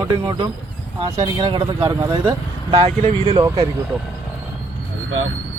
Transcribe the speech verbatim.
അങ്ങോട്ടും ഇങ്ങോട്ടും ആശാൻ ഇങ്ങനെ കിടന്ന് കറങ്ങും. അതായത് ബാക്കിലെ വീല് ലോക്കായിരിക്കും കേട്ടോ.